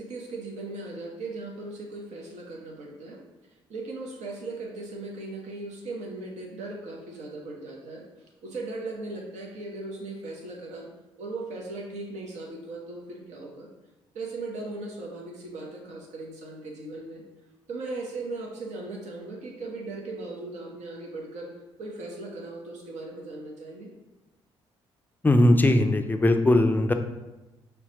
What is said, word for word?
स्थिति उसके जीवन में आ जाती है जहाँ पर उसे कोई फैसला करना पड़ता है। लेकिन उस फैसले करते समय कहीं न कहीं उसके मन में डे डर काफ़ी ज़्यादा बढ़ जाता है। उसे डर लगने लगता है कि अगर उसने फैसला करा और वो फैसला ठीक नहीं साबित हुआ तो फिर क्या होगा? तो ऐसे में डर होना स्वाभाविक सी बात है, ख़ासकर इंसान के जीवन में। तो मैं ऐसे में आपसे जानना चाहूँगा कि कभी डर के बावजूद आपने आगे बढ़कर कोई फैसला करा हो तो उसके बारे में जानना चाहेंगे? हुँ, हुँ। जी, देखिए बिल्कुल डर